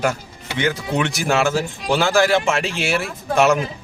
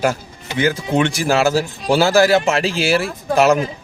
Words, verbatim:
വീർത്ത് കുളിച്ച് നടന്ന് ഒന്നാമത്തെ കാര്യം ആ പടി കയറി തളർന്ന്